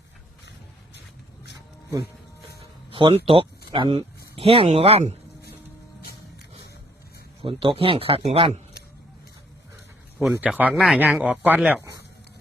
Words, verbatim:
ฝนตกอันแห้งเมื่อวานฝนตกแห้งคักเมื่อวานฝนจะขวางหน้ายางออกก้อนแล้ว